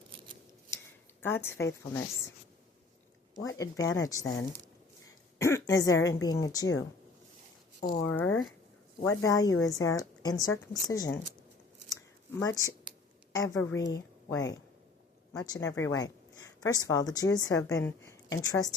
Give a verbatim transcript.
God's faithfulness. What advantage, then, is there in being a Jew? Or what value is there in circumcision? Much every way. Much in every way. First of all, the Jews have been entrusted